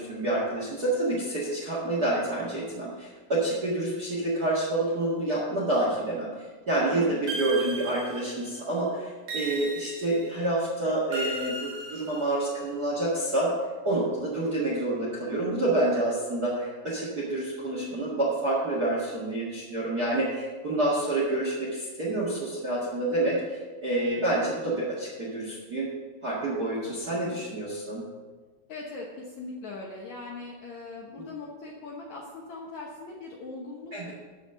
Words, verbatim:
bir arkadaşımsa tabii ki ses çıkartmayı dahi tercih etmem. Açık ve dürüst bir şekilde karşıma alıp bunu yapma dahi demem. Yani yılda bir gördüğüm bir arkadaşımsa ama, eee, işte, her hafta, eee, bu duruma maruz kalınacaksa o noktada dur demek zorunda kalıyorum. Bu da bence aslında açık ve dürüst konuşmanın ba farklı bir versiyonu diye düşünüyorum. Yani, bundan sonra görüşmek istemiyorum sosyal hayatımda demek, eee, bence bu da bir açık ve dürüstlüğün farklı bir boyutu. Sen ne düşünüyorsun? Evet, evet, kesinlikle öyle. Yani, eee, burada noktayı koymak aslında tam tersine bir olgunluk. Evet.